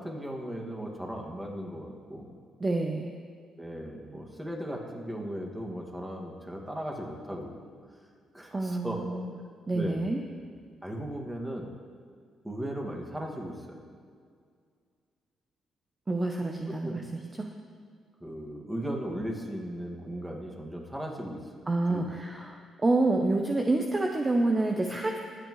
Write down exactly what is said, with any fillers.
같은 경우에는 뭐 저랑 안 맞는 것 같고 네. 네 뭐 스레드 같은 경우에도 뭐 저랑 제가 따라가지 못하고 그래서 어 네 네네. 알고 보면은 의외로 많이 사라지고 있어요. 뭐가 사라진다는 말씀이시죠? 그 의견을 올릴 수 있는 공간이 점점 사라지고 있어요 아. 그 어 요즘에 인스타 같은 경우는 이제 사